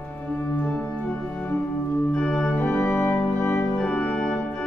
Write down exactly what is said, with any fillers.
(no speech)